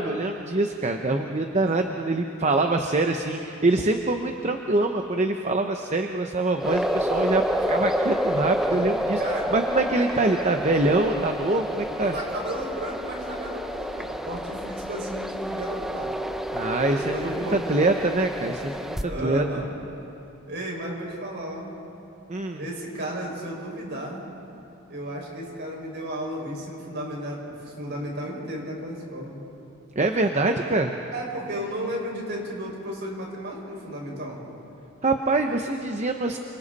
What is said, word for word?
Eu lembro disso, cara, dava um medo danado quando ele falava sério assim. Ele sempre foi muito tranquilão, mas quando ele falava sério, começava a voz, o pessoal já ficava quieto rápido, eu lembro disso. Mas como é que ele tá? Ele tá velhão, tá novo? Como é que tá? Ah, isso é muito atleta, né, cara? Isso é muito atleta. Ei, mas vou te falar, hum. esse cara, se eu duvidar, eu acho que esse cara me deu aula no ensino fundamental, fundamental inteiro naquela escola. É verdade, cara? É, porque eu não lembro de ter tido outro professor de matemática no fundamental. Rapaz, você dizendo assim.